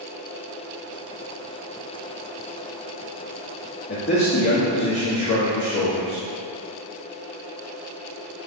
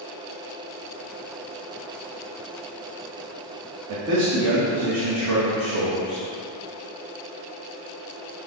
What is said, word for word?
At this the young physician shrugged his shoulders.